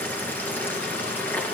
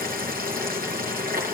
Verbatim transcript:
(no speech)